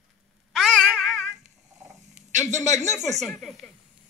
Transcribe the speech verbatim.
I am the magnificent.